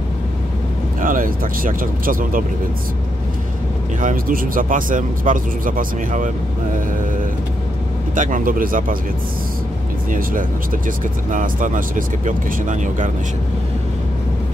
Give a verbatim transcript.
Ale tak czy jak czas, czas mam dobry, więc jechałem z dużym zapasem, z bardzo dużym zapasem jechałem eee, i tak mam dobry zapas, więc, więc nie jest źle. Na czterdziestkę, na, na czterdziestkę piątkę śniadanie ogarnę się.